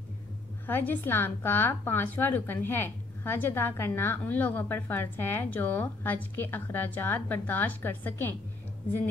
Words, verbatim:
हज इस्लाम का पांचवा रुकन है। हज अदा करना उन लोगों पर फर्ज है जो हज के अखराजात बर्दाश्त कर सकें।